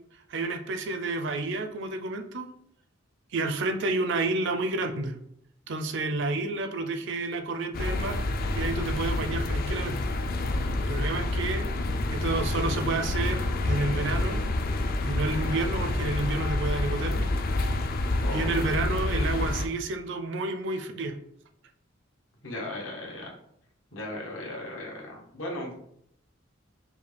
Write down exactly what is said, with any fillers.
hay una especie de bahía, como te comento, y al frente hay una isla muy grande. Entonces la isla protege la corriente del mar y ahí tú te puedes bañar tranquilamente. El problema es que esto solo se puede hacer en el verano, no en el invierno, porque en el invierno te puede dar hipotermia. Y en el verano el agua sigue siendo muy, muy fría. Ya, ya, ya, ya. Ya veo, ya veo, ya veo. Bueno,